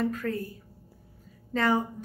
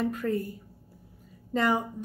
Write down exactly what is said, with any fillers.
and pre. Now